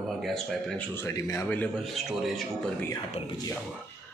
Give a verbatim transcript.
Gas pipeline society में available, storage ऊपर भी यहाँ पर भी दिया हुआ।